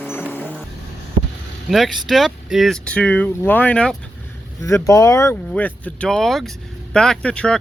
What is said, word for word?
Next step is to line up the bar with the dogs, back the truck